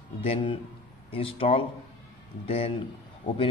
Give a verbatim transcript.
then install, then open